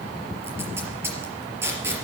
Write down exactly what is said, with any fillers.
(no speech)